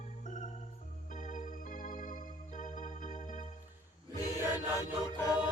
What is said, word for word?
Niye na nyoko